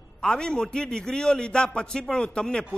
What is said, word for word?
આવી મોટી ડિગ્રીઓ લીધા પછી પણ હું તમને